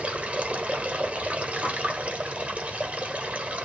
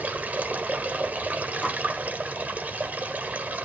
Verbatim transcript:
(no speech)